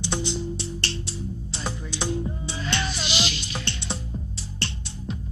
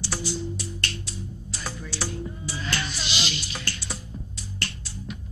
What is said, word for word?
vibrating, shaking.